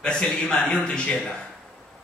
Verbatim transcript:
بس الإيمان ينطي شيء الأخ.